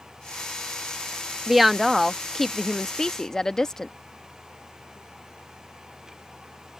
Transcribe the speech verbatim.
Beyond all, keep the human species at a distance.